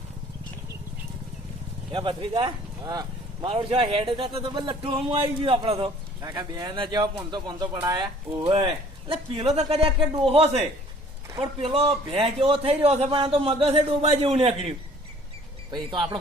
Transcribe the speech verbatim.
હે ભત્રીજા, હા મારો જો હેડ જતો તો બલ્લે ટોમો આવી ગયો આપડે તો કાકા બે ના જેવા પોંતો પોંતો પડાયા. ઓવે એટલે પેલો તો કર્યા કે ડોહો છે પણ પેલો ભે જેવો થઈ રહ્યો છે પણ આ તો મગજ છે ડોબા જેવું નીકળ્યું. પછી તો આપડે